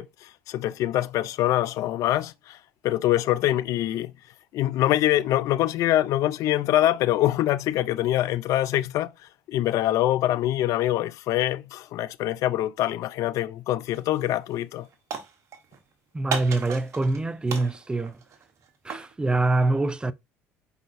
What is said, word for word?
setecientas personas o más, pero tuve suerte y, y, y no me llevé, no, no, conseguí, no conseguí entrada, pero hubo una chica que tenía entradas extra y me regaló para mí y un amigo y fue pff, una experiencia brutal. Imagínate, un concierto gratuito. Madre mía, vaya coña tienes, tío. Ya me gusta.